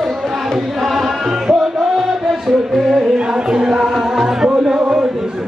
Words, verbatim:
बोलो देश के आदिला बोलो देश